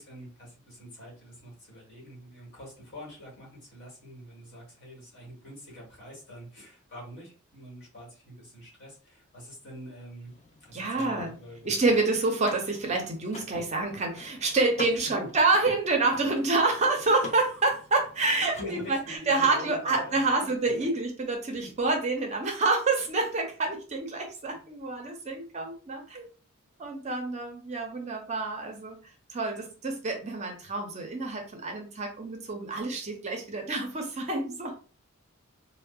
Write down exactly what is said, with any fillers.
dann hast du ein bisschen Zeit, dir das noch zu überlegen, dir einen Kostenvoranschlag machen zu lassen. Wenn du sagst, hey, das ist eigentlich ein günstiger Preis, dann warum nicht? Man spart sich ein bisschen Stress. Was ist denn, ähm, was ist denn Ja, äh, ich stelle mir das so vor, dass ich vielleicht den Jungs gleich sagen kann, stellt den Schrank dahin, den anderen da. So. Ich mein, der, Hadlo, der Hase und der Igel, ich bin natürlich vor denen am Haus, ne? Da kann ich denen gleich sagen, wo alles hinkommt. Ne? Und dann, ähm, ja, wunderbar, also toll, das, das wäre wär mein Traum, so innerhalb von einem Tag umgezogen, alles steht gleich wieder da, wo es sein soll.